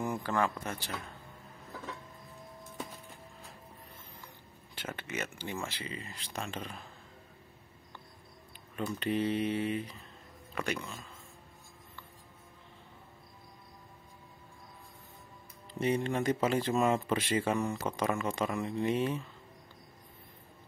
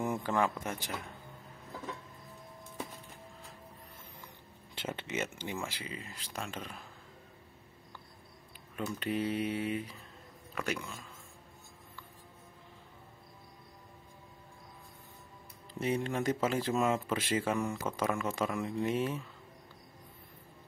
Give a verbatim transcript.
Kenapa saja? Jadi lihat ini masih standar, belum di cutting. Ini nanti paling cuma bersihkan kotoran-kotoran ini,